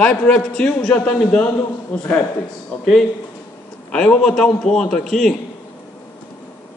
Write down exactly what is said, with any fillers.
Vai para o reptil, já está me dando os répteis, ok? Aí eu vou botar um ponto aqui